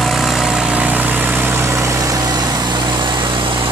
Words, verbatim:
(no speech)